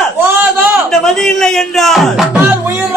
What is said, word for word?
போதும். இந்த மதி இல்லை என்றால்